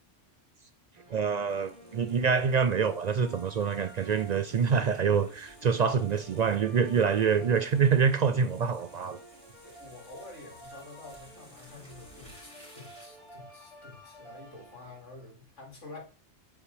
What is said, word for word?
呃，应应该应该没有吧？但是怎么说呢？感感觉你的心态还有就刷视频的习惯越越越来越越越来越靠近我爸我妈了。我偶尔也能刷得到，他干嘛上面有拿一朵花，然后有人弹出来。